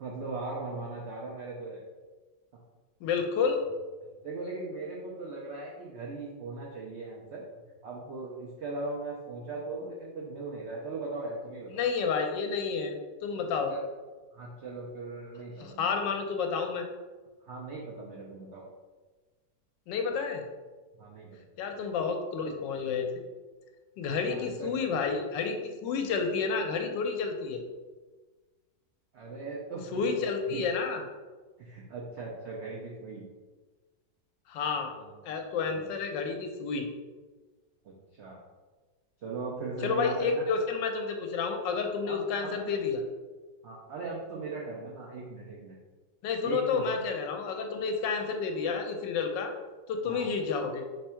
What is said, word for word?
मतलब आग बनवाना चाह रहा हूँ मेरे तो। बिल्कुल देखो, लेकिन मेरे को तो लग रहा है कि घर ही होना चाहिए आंसर। अब इसके अलावा मैं सोचा तो हूँ लेकिन कुछ मिल नहीं रहा है। चलो बताओ यार, तुम ही बताओ। नहीं है भाई, ये नहीं है, तुम बताओ। यार हाँ चलो फिर, नहीं पता मेरे हार को। मानो तो बताऊं मैं? हाँ नहीं पता मेरे को, बताओ। नहीं पता है? हाँ नहीं पता। यार तुम बहुत क्लोज पहुंच गए थे। घड़ी की आंसर। सुई भाई, घड़ी की सुई चलती है ना, घड़ी थोड़ी चलती है। अरे तो सुई चलती है ना। अच्छा अच्छा, घड़ी की सुई। हाँ। ए- तो अच्छा आंसर है घड़ी की सुई। अच्छा, चलो अब फिर से चलो भाई, मेरा टर्न एक है। क्वेश्चन मैं तुमसे पूछ रहा हूँ, अगर तुमने अब उसका आंसर अब दे दिया। हाँ, अरे अब तो मेरा टर्न है ना, एक मिनट एक मिनट। नहीं सुनो, एक तो मैं क्या क्वेश्चन। कह रहा हूँ, अगर तुमने इसका आंसर दे दिया इस रिडल का, तो तुम ही हाँ जीत जाओगे।